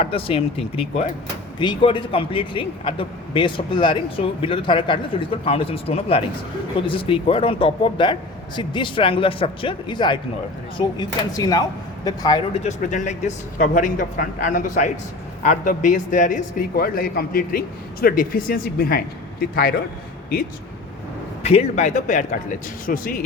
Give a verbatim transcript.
at the same thing, cricoid. Cricoid is a complete ring at the base of the larynx. So below the thyroid cartilage, so it is called foundation stone of larynx. So this is cricoid. On top of that, see this triangular structure is arytenoid. So you can see now the thyroid is just present like this, covering the front and on the sides. At the base there is cricoid, like a complete ring. So the deficiency behind the thyroid is filled by the paired cartilage. So see.